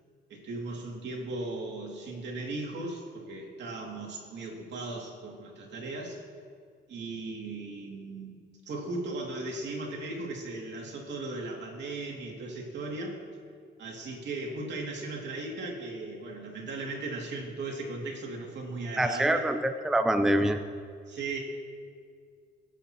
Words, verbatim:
Estuvimos un tiempo sin tener hijos porque estábamos muy ocupados por nuestras tareas y fue justo cuando decidimos tener hijos que se lanzó todo lo de la pandemia y toda esa historia. Así que justo ahí nació nuestra hija que, bueno, lamentablemente nació en todo ese contexto que no fue muy agradable. Nació en el contexto de la pandemia. Sí.